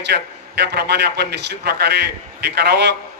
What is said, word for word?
त्याप्रमाणे आपण निश्चित प्रकारे हे करावं.